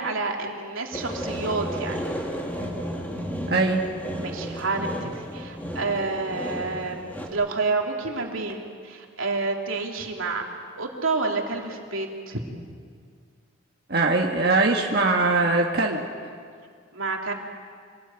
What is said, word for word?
على إن الناس شخصيات يعني. أيوه. ماشي هنبتدي. آآ لو خيّروكِ ما بين آآ تعيشي مع قطة والّا كلب في البيت؟ أعي أعيش مع كلب. مع كلب.